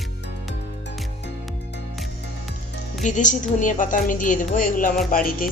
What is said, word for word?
বিদেশি ধনিয়া পাতা আমি দিয়ে দেবো, এগুলো আমার বাড়িতে